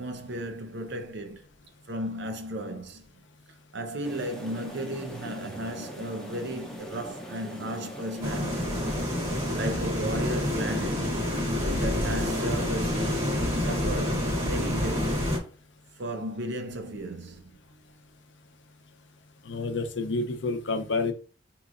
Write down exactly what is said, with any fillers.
atmosphere to protect it from asteroids. I feel like Mercury ha- has a very rough and harsh personality, like a warrior planet that has survived suffered many deaths for billions of years. Uh, that's a beautiful comparison.